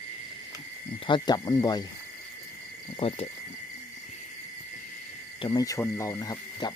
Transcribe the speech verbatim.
ถ้าจับมันบ่อยมันก็จะจะไม่ชนเรานะครับจับ